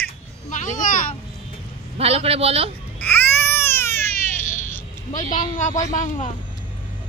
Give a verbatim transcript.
ভালো করে বলো, বল বাংলা, বল বাংলা।